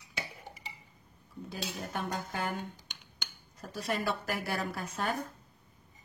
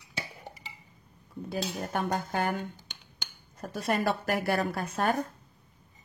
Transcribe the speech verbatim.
Kemudian kita tambahkan satu sendok teh garam kasar.